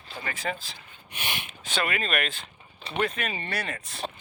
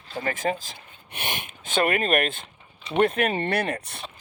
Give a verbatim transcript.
That makes sense? So anyways, within minutes,